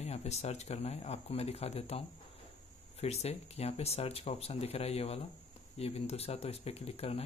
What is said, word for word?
यहाँ पे सर्च करना है। आपको मैं दिखा देता हूँ फिर से कि यहाँ पे सर्च का ऑप्शन दिख रहा है ये वाला, ये बिंदु सा, तो इस पर क्लिक करना है।